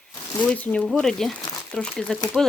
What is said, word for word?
Були сьогодні в городі, трошки закупили.